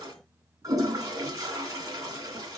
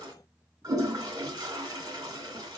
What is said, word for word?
(no speech)